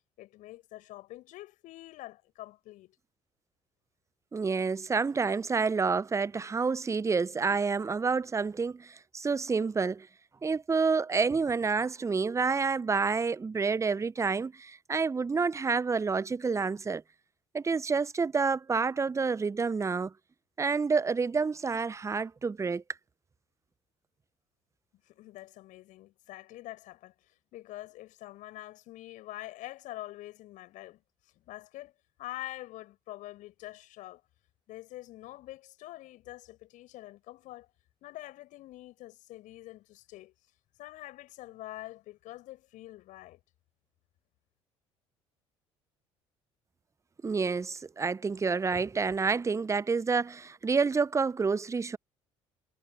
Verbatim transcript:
It makes the shopping trip feel incomplete. Yes, sometimes I laugh at how serious I am about something so simple. If uh, anyone asked me why I buy bread every time, I would not have a logical answer. It is just the part of the rhythm now, and rhythms are hard to break. That's amazing. Exactly, that's happened. Because if someone asked me why eggs are always in my ba- basket, I would probably just shrug. This is no big story, just repetition and comfort. Not everything needs a reason to stay. Some habits survive because they feel right. Yes, I think you're right, and I think that is the real joke of grocery shopping.